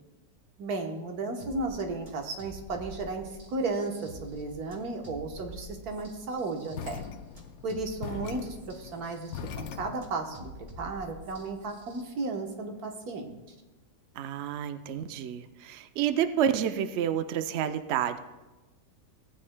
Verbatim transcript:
Bem, mudanças nas orientações podem gerar insegurança sobre o exame ou sobre o sistema de saúde até. Por isso, muitos profissionais explicam cada passo do preparo para aumentar a confiança do paciente. Ah, entendi. E depois de viver outras realidades?